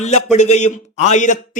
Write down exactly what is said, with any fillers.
കൊല്ലപ്പെടുകയും ആയിരത്തി